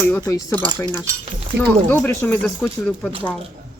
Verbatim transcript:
І ото із собакою наш. Ну, добре, що ми заскочили в підвал.